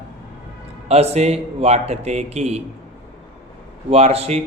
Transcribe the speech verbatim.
असे वाटते की वार्षिक